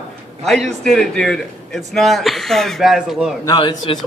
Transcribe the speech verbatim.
I just did it, dude. It's not. It's not as bad as it looks. No, it's it's.